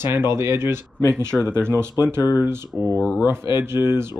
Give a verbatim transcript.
sand all the edges, making sure that there's no splinters or rough edges